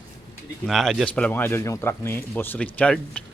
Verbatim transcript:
Na-adjust pala mga idol yung truck ni Boss Richard.